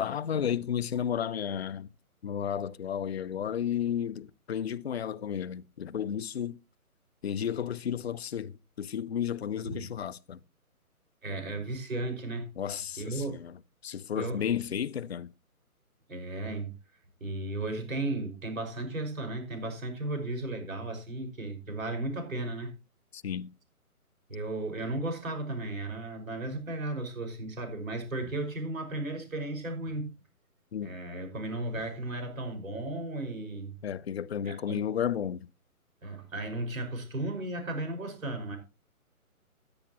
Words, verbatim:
Tava, daí comecei a namorar minha namorada atual aí agora e aprendi com ela a comer, velho. Depois disso, tem dia que eu prefiro falar pra você, prefiro comida japonesa do que churrasco, cara. É, é viciante, né? Nossa Eu, senhora. Se for eu, bem feita, cara. é, e hoje tem, tem bastante restaurante, tem bastante rodízio legal, assim, que, que vale muito a pena, né? Sim. Eu, eu não gostava também, era da mesma pegada sua, assim, sabe? Mas porque eu tive uma primeira experiência ruim. Hum. É, eu comi num lugar que não era tão bom e É, tem que aprender a comer em lugar bom. aí não tinha costume e acabei não gostando, né?